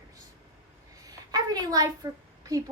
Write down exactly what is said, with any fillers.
Everyday life for people